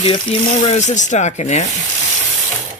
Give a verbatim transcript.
Do a few more rows of stock in it.